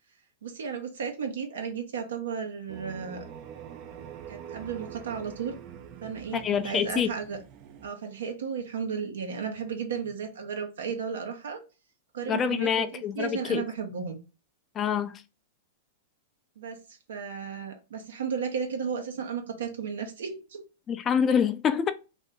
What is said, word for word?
بُصّي، أنا كنت ساعة ما جيت أنا جيت يعتبر كان قبل المقاطعة على طول، فأنا إيه، أيوه كنت عايزة لحقتيه. ألحق أج آه، فلحقته الحمد ل يعني أنا باحب جدًا بالذات أجرّب في أي دولة أروحها، أجرّب جرّبي الحاجات الماك بنَفْسي وجرّبي عشان أنا الcake. باحبهم. آه. بس ف بس الحمد لله كده، كده هو أساسًا أنا قاطعته من نَفْسي. الحمد لله.